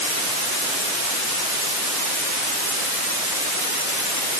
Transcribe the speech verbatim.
(no speech)